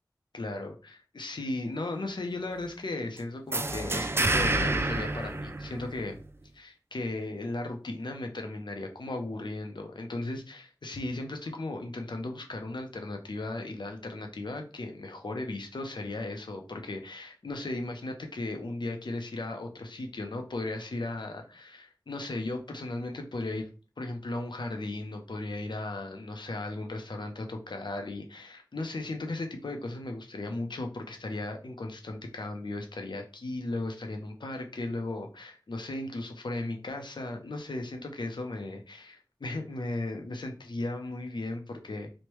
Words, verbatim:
Claro. Sí, no, no sé, yo la verdad es que siento como que ese tipo de vida no sería para mí. Siento que, que la rutina me terminaría como aburriendo. Entonces, sí, siempre estoy como intentando buscar una alternativa y la alternativa que mejor he visto sería eso, porque, no sé, imagínate que un día quieres ir a otro sitio, ¿no? Podrías ir a, no sé, yo personalmente podría ir, por ejemplo, a un jardín o podría ir a, no sé, a algún restaurante a tocar y, no sé, siento que ese tipo de cosas me gustaría mucho porque estaría en constante cambio, estaría aquí, luego estaría en un parque, luego, no sé, incluso fuera de mi casa, no sé, siento que eso me, me, me, me sentiría muy bien porque